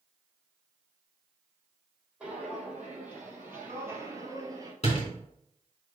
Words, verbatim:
(no speech)